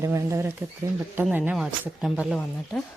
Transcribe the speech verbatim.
വേണ്ടവരൊക്കെ എത്രയും പെട്ടെന്ന് തന്നെ വാട്സപ്പ് നമ്പറിൽ വന്നിട്ട്